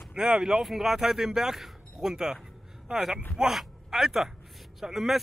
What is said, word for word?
Ja, wir laufen gerade halt den Berg runter. Ah, ich hab, boah, Alter, ich habe eine Messe.